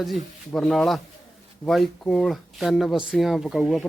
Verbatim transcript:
ਜੀ ਬਰਨਾਲਾ ਬਾਈ ਕੋਲ ਤਿੰਨ ਬੱਸੀਆਂ ਪਕਾਊਆ